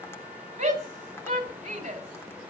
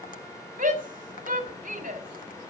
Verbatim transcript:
Mister Penis.